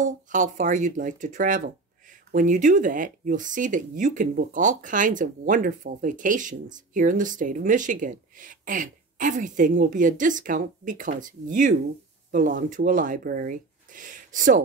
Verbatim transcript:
how far you'd like to travel. When you do that, you'll see that you can book all kinds of wonderful vacations here in the state of Michigan. And everything will be a discount because you belong to a library. So